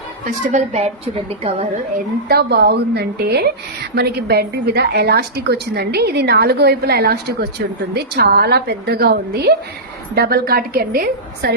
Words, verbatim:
First of all bed చూడండి, cover ఎంత బాగుందంటే మనకి బెడ్ మీద ఎలాస్టిక్ వచ్చిందండి. ఇది నాలుగు వైపులా ఎలాస్టిక్ వచ్చి ఉంటుంది, చాలా పెద్దగా ఉంది. డబల్ కాట్కి అండి. సరే